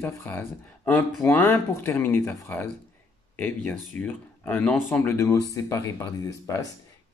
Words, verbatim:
ta phrase, un point pour terminer ta phrase, et bien sûr, un ensemble de mots séparés par des espaces